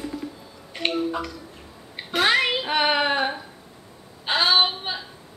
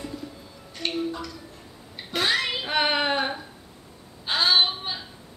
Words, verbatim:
Hi. Uh. Um.